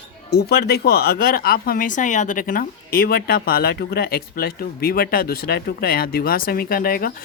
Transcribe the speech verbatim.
ऊपर देखो, अगर आप हमेशा याद रखना ए बट्टा पहला टुकड़ा एक्स प्लस टू, बी बट्टा दूसरा टुकड़ा, यहाँ द्विघात समीकरण रहेगा।